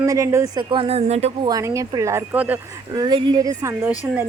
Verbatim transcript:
ഒന്ന് രണ്ട് ദിവസമൊക്കെ വന്ന് നിന്നിട്ട് പോവുകയാണെങ്കിൽ പിള്ളേർക്കും അത് വലിയൊരു സന്തോഷം തന്നെ.